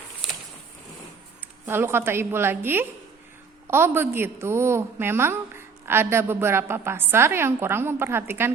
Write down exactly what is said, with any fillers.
Lalu kata ibu lagi, oh begitu, memang ada beberapa pasar yang kurang memperhatikan